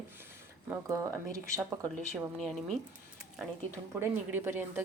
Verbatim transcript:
मग आम्ही रिक्षा पकडली शिवमनी आणि मी, आणि तिथून पुढे निगडीपर्यंत